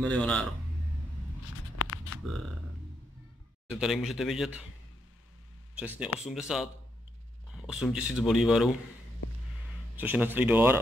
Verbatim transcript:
Milionár. Tady můžete vidět přesně osmdesát osm tisíc bolívarů, což je na celý dolar.